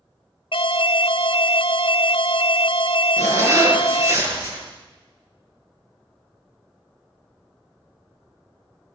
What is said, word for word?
(no speech)